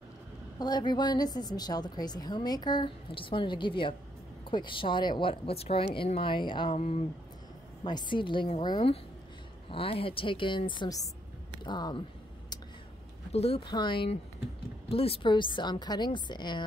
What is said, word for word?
Hello everyone, this is Michelle the Crazy Homemaker. I just wanted to give you a quick shot at what, what's growing in my, um, my seedling room. I had taken some um, blue pine, blue spruce um, cuttings and